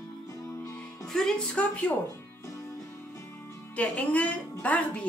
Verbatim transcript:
Für den Skorpion, der Engel Barbier.